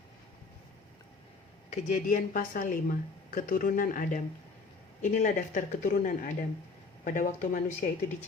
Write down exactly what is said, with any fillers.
Kejadian pasal lima, keturunan Adam. Inilah daftar keturunan Adam pada waktu manusia itu diciptakan.